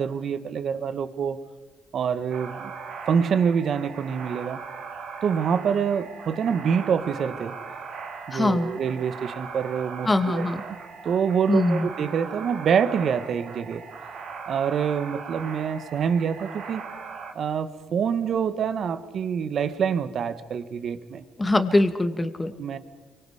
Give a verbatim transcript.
ज़रूरी है पहले घर वालों को, और फंक्शन में भी जाने को नहीं मिलेगा। तो वहाँ पर होते हैं ना, बीट ऑफिसर थे जो हाँ। रेलवे स्टेशन पर हाँ, मोस्टली हाँ, रहते हाँ। हैं, तो वो लोग मुझे हुँ। देख रहे थे। मैं बैठ गया था एक जगह, और मतलब मैं सहम गया था, क्योंकि अ, फ़ोन जो होता है ना, आपकी लाइफ़लाइन होता है आजकल की डेट में। हाँ, बिल्कुल, बिल्कुल। मैं